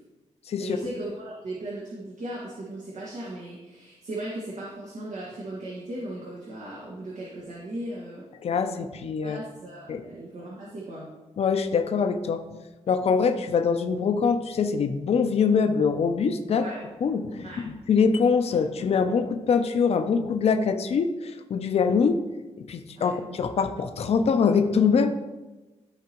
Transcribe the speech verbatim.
C'est Et je sûr. sais que voilà, des plats de trucs d'IKEA, parce que bon, c'est pas cher, mais c'est vrai que c'est pas forcément de la très bonne qualité. Donc, heu, tu vois, au bout de quelques années, heu, Casse et puis, heu, voilà, ça et il faut le remplacer, quoi. ouais, je suis d'accord avec toi. Alors qu'en vrai, tu vas dans une brocante, tu sais, c'est les bons vieux meubles robustes là que Ouais, tu trouves. ouais. Tu les ponces, tu mets un bon coup de peinture, un bon coup de laque là-dessus ou du vernis et puis tu en fait, Ouais. tu repars pour trente ans avec ton meuble.